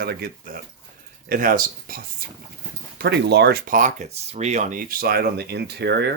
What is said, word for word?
gotta get that. It has pretty large pockets, three on each side on the interior.